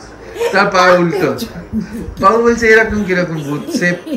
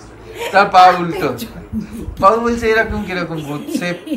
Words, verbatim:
তার পা উল্টো। বাবু বলছে এরকম কিরকম ভূত, সে